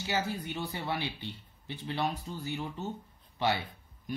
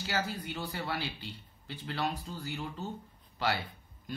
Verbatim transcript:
क्या थी, जीरो से one eighty, which belongs to zero to pi.